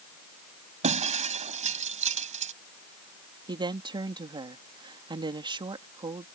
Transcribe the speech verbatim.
He then turned to her, and in a short, cold